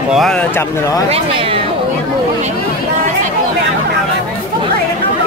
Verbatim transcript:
Bỏ chầm rồi đó.